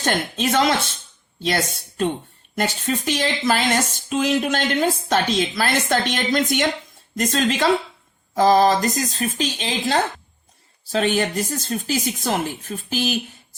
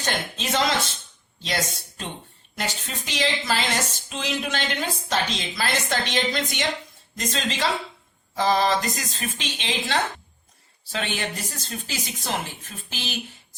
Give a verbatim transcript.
ten is how much? Yes, two. Next fifty-eight minus two into nineteen means thirty-eight. Minus thirty-eight means here this will become uh, this is fifty-eight na. Sorry, here this is fifty-six only. fifty